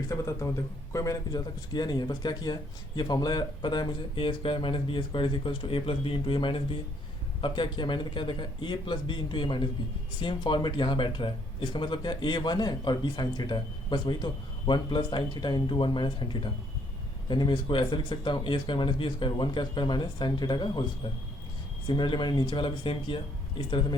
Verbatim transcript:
फिर से बताता हूँ, देखो कोई मैंने कुछ ज़्यादा कुछ किया नहीं है, बस क्या किया है, ये फॉर्मूला पता है मुझे, ए square minus B square is equals to A plus B into A minus B. अब क्या किया मैंने, तो क्या देखा, ए प्लस बी इंटू ए माइनस बी, सेम फॉर्मेट यहाँ बैठ रहा है। इसका मतलब क्या, ए वन है और बी साइन थीटा है, बस वही तो, one plus sine theta into one minus sine theta. यानी मैं इसको ऐसे लिख सकता हूँ, ए square minus B square, one का स्क्वायर माइनस साइन थीटा का होल स्क्वायर। सिमिलरली मैंने नीचे वाला भी सेम किया, इस तरह से मैं